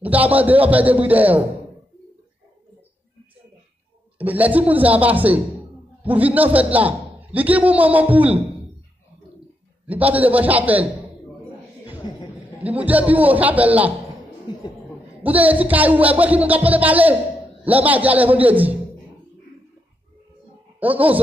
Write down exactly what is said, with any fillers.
Nous avons demandé à faire des bruits d'air. Mais les petits gens ont passé. Pour vivre dans cette fête là. Ils qui pour maman poule. Ils passent devant la chapelle. Ils montent plus haut chapelle là. Vous avez dit caillou, moi qui m'ont capable de parler. Les mardis à vendredi. On